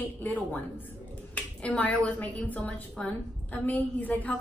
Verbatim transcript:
eight little ones. And Mario was making so much fun of me. He's like, how